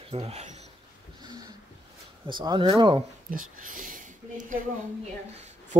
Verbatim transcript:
So that's unreal. Just leave the room here.